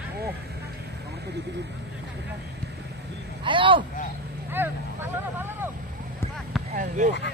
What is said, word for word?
Oh, ayo, ayo,